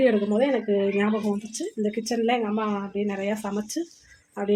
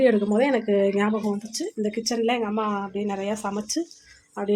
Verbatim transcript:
எடுக்கும் போது எனக்கு ஞாபகம் வந்துச்சு. இந்த கிச்சனில் எங்கள் அம்மா அப்படியே நிறையா சமைச்சு அப்படியே